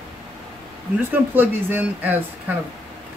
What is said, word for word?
I'm just going to plug these in as kind of